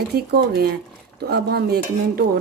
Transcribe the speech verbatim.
Thick हो गए हैं। तो अब हम एक मिनट और